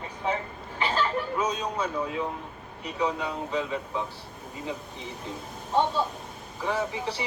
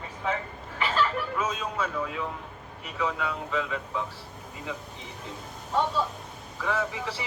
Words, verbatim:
Bro, yung ano, yung hikaw ng velvet box, hindi nag-iitim. Opo. Grabe kasi